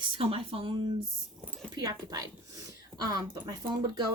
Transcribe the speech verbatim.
so my phone's preoccupied. Um, but my phone would go